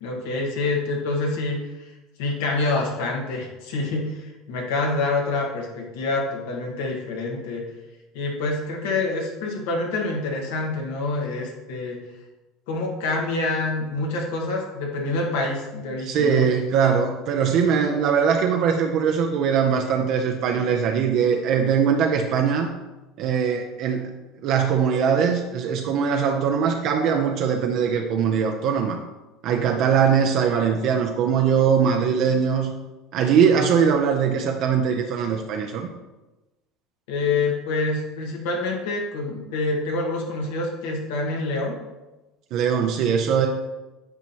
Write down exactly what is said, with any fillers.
Ok, sí, entonces sí, sí cambia bastante. Sí, me acabas de dar otra perspectiva totalmente diferente. Y pues creo que es principalmente lo interesante, ¿no? Este, cómo cambian muchas cosas dependiendo del país de origen, ¿no? Sí, claro, pero sí, me, la verdad es que me pareció curioso que hubieran bastantes españoles allí, que eh, ten en cuenta que España, eh, en las comunidades, es, es comunidades autónomas, cambia mucho, depende de qué comunidad autónoma. Hay catalanes, hay valencianos como yo, madrileños. ¿Allí has oído hablar de qué exactamente de qué zona de España son? Eh, pues principalmente con- de- tengo algunos conocidos que están en León. León, sí, eso